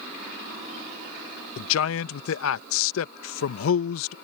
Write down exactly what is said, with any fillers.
The giant with the axe stepped from hosed